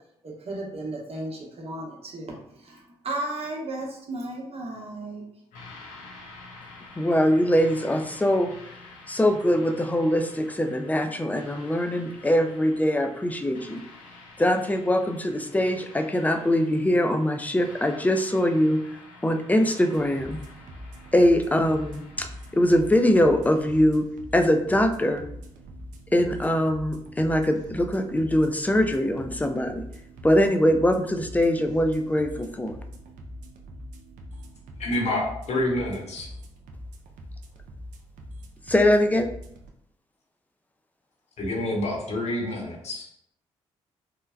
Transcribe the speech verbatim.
It could have been the things you put on it too. I rest my mic. Wow, you ladies are so, so good with the holistics and the natural, and I'm learning every day. I appreciate you. Dante, welcome to the stage. I cannot believe you're here on my shift. I just saw you on Instagram. A um, it was a video of you as a doctor in um, in like a, it looked like you were doing surgery on somebody. But anyway, welcome to the stage, and what are you grateful for? Give me about three minutes. Say that again? So give me about three minutes.